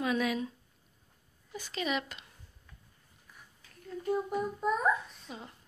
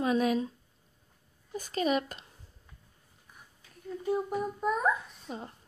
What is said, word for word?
Come on then. Let's get up. Can you do Papa? Oh.